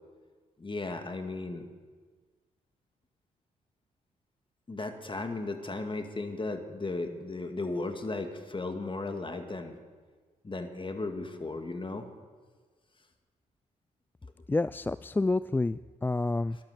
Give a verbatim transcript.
Yeah, I mean, that time in the time I think that the, the the words like felt more alive than than ever before, you know. Yes, absolutely. Um,